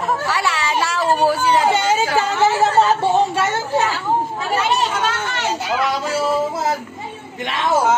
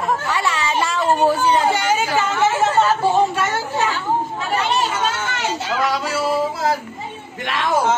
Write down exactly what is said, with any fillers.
Wala na, ubusin na dito. Eric, tanggalin na mga buong ganun siya. Hawakan mo yung bilao.